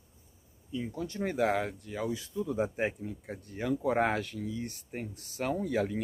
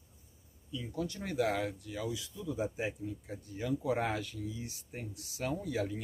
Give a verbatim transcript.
Em continuidade ao estudo da técnica de ancoragem e extensão e alinhamento,